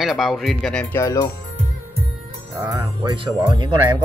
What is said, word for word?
là bao riêng cho anh em chơi luôn. Đó, quay sơ bộ những con này em có